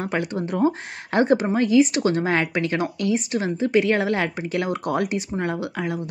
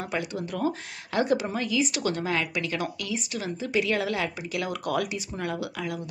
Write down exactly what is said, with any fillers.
பழுத்து வந்துடும். அதுக்கப்புறமா ஈஸ்ட்டு கொஞ்சமாக ஆட் பண்ணிக்கணும். ஈஸ்ட்டு வந்து பெரிய அளவில் ஆட் பண்ணிக்கலாம், ஒரு கால் டீஸ்பூன் அளவு அளவு